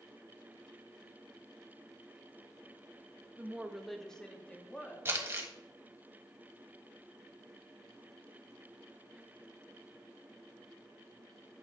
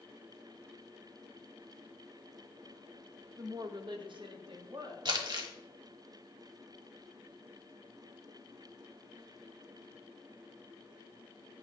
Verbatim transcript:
the more religious anything was.